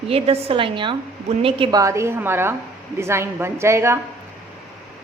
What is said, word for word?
ये दस सिलाइयाँ बुनने के बाद ये हमारा डिज़ाइन बन जाएगा।